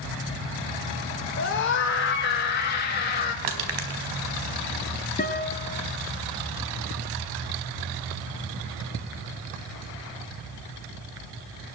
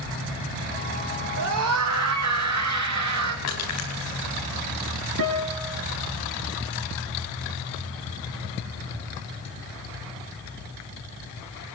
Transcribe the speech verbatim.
(no speech)